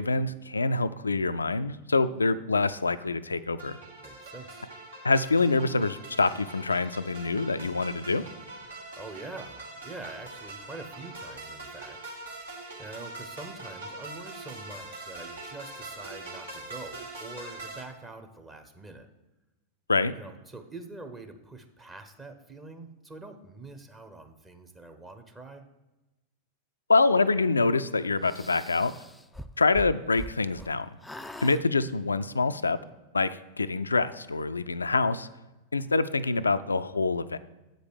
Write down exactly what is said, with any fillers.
events can help clear your mind, so they're less likely to take over. Makes sense. Has feeling nervous ever stopped you from trying something new that you wanted to do? Oh yeah, yeah, actually quite a few times in fact. You know, because sometimes I worry so much that I just decide not to go or to back out at the last minute. Right. You know, so is there a way to push past that feeling so I don't miss out on things that I want to try? Well, whenever you notice that you're about to back out, try to break things down. Commit to just one small step, like getting dressed or leaving the house, instead of thinking about the whole event.